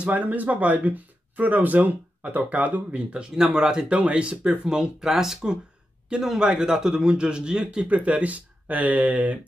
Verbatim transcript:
vai na mesma vibe, floralzão, atocado, vintage. E Namorata, então, é esse perfumão clássico que não vai agradar todo mundo de hoje em dia, que prefere é,